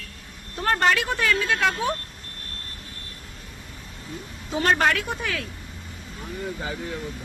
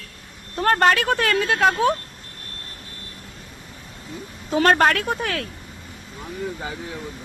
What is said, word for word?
তোমার বাড়ি কোথায় এমনিতে কাকু? তোমার বাড়ি কোথায়?